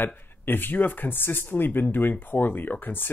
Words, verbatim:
If you have consistently been doing poorly or consistently